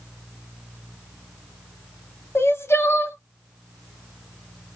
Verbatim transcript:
Please don't.